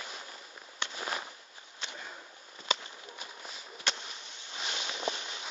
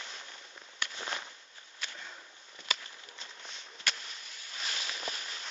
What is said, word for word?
(no speech)